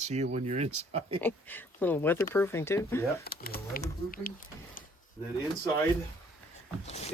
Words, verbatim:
see you when you're inside. A little weatherproofing too. Yep, a little weatherproofing. And then inside